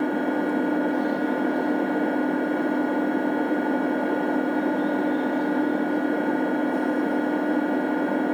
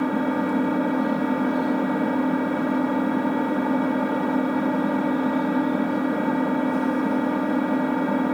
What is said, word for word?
(no speech)